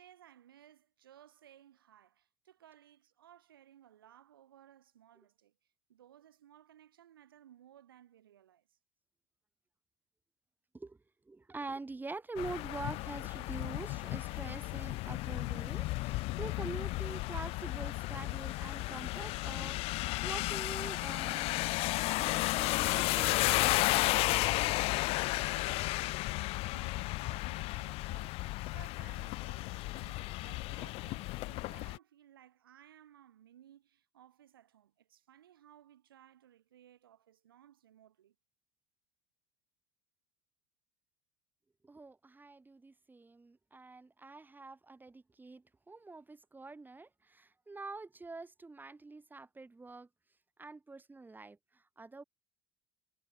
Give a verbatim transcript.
days I miss just saying hi to colleagues or sharing a laugh over a small mistake. Those small connections matter more than we realize. And yet, remote work has reduced stress in other ways through commuting, flexible schedule, and comfort of working uh, Sometimes I even feel like I am a mini office at home. It's funny how we try to recreate office norms remotely. Oh, I do the same, and I have a dedicated home office corner now just to mentally separate work and personal life. Otherwise,